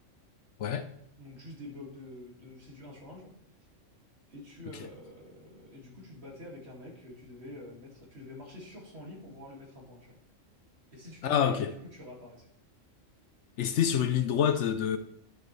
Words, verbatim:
Ouais. Donc juste des blocs de, de c'est du un sur un genre. Et tu Ok. euh, et du coup tu te battais avec un mec, tu devais euh, mettre, tu devais marcher sur son lit pour pouvoir lui mettre un point, tu vois. Et si tu Ah, tombais, du ok. coup tu réapparaissais. Et c'était sur une ligne droite de